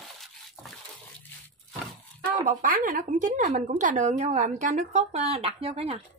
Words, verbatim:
Bột bán này nó cũng chín rồi, mình cũng cho đường vô rồi mình cho nước cốt đặc vô cả nhà.